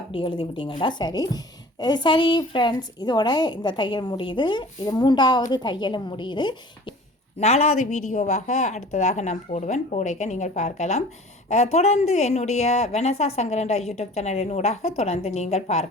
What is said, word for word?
அப்படி எழுதி விட்டீங்கடா சரி. சரி ஃப்ரெண்ட்ஸ், இதோட இந்த தையல் முடியுது. இது மூன்றாவது தையலும் முடியுது. நாலாவது வீடியோவாக அடுத்ததாக நான் போடுவேன். போடைக்க நீங்கள் பார்க்கலாம். தொடர்ந்து என்னுடைய வெனசா சங்கரன் யூடியூப் சேனலின் ஊடாக தொடர்ந்து நீங்கள் பார்க்க